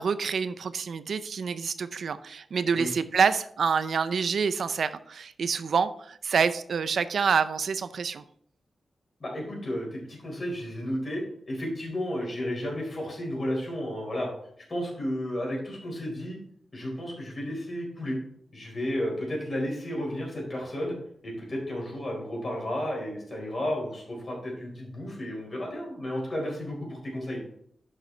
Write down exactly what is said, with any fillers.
recréer une proximité qui n'existe plus, hein, mais de Mmh. laisser place à un lien léger et sincère. Et souvent, ça aide, heu, chacun à avancer sans pression. Bah, écoute, heu, tes petits conseils, je les ai notés. Effectivement, heu, j'irai jamais forcer une relation, hein, voilà. Je pense qu'avec tout ce qu'on s'est dit, je pense que je vais laisser couler. Je vais, heu, peut-être la laisser revenir cette personne et peut-être qu'un jour elle me reparlera et ça ira. On se refera peut-être une petite bouffe et on verra bien. Mais en tout cas, merci beaucoup pour tes conseils.